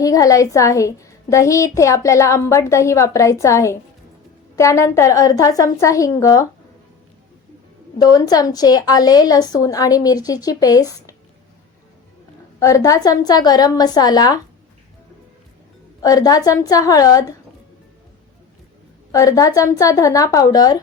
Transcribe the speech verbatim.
दही घालायचं आहे. दही इथे आपल्याला आंबट दही वापरायचं आहे. त्यानंतर अर्धा चमचा हिंग, दोन चमचे आले लसूण आणि मिरचीची पेस्ट, अर्धा चमचा गरम मसाला, अर्धा चमचा हळद, अर्धा चमचा धना पावडर,